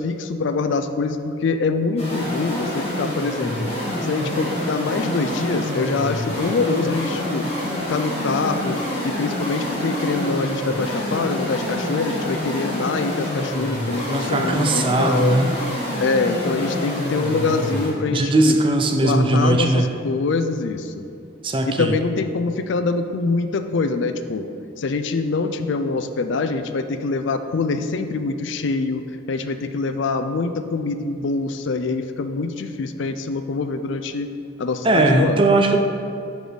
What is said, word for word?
fixo para guardar as coisas, porque é muito ruim você ficar, por exemplo, se a gente for ficar mais de dois dias, eu já acho horroroso a gente ficar no carro, e principalmente porque querendo ou não, a gente vai pra Chapar, vai de cachoeira, a gente vai querer andar entre as cachoeiras. Vai ficar cansado. É, então a gente tem que ter um lugarzinho pra gente de descanso mesmo de noite, né? Coisas, isso. Saquei. E também não tem como ficar andando com muita coisa, né? Tipo, se a gente não tiver uma hospedagem, a gente vai ter que levar cooler sempre muito cheio, a gente vai ter que levar muita comida em bolsa, e aí fica muito difícil pra gente se locomover durante a nossa É, então eu acho que